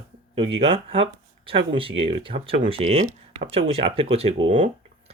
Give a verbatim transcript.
여기가 합차 공식이에요. 이렇게 합차 공식. 합차 공식 앞에 거 제곱.